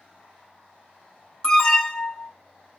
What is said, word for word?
(no speech)